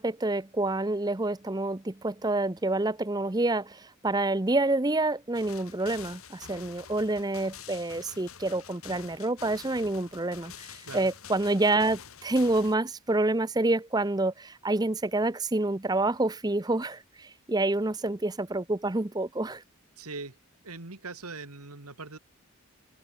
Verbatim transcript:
Esto de cuán lejos estamos dispuestos a llevar la tecnología para el día a día, no hay ningún problema. Hacer mis órdenes, eh, si quiero comprarme ropa, eso no hay ningún problema. Claro. Eh, cuando ya tengo más problemas serios es cuando alguien se queda sin un trabajo fijo y ahí uno se empieza a preocupar un poco. Sí, en mi caso, en la parte